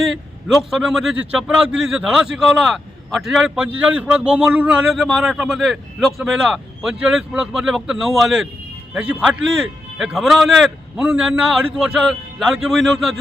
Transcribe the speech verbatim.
लोकसभेमध्ये जी चपराक दिली, जे धडा शिकवला, अठ्ठेचाळीस पंचेचाळीस प्लस बोंबलून आले होते महाराष्ट्रामध्ये लोकसभेला, पंचेचाळीस प्लसमधले फक्त नऊ आलेत. ह्याची फाटली, हे घबरावलेत, म्हणून यांना अडीच वर्ष लाडकी बहीण योजना